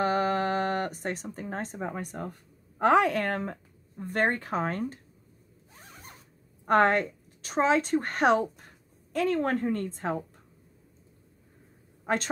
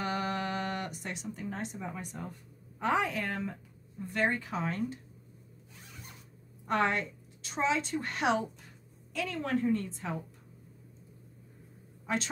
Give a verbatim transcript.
Uh, say something nice about myself. I am very kind. I try to help anyone who needs help. I try